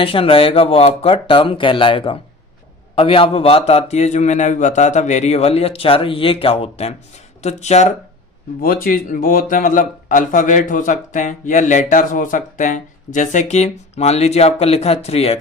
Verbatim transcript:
रहेगा वो आपका टर्म कहलाएगा। अब यहाँ पे बात आती है जो मैंने अभी बताया था वेरिएबल या चर, ये क्या होते हैं। तो चर वो चीज वो होते हैं मतलब अल्फाबेट हो सकते हैं या लेटर्स हो सकते हैं। जैसे कि मान लीजिए आपका लिखा है थ्री एक्स,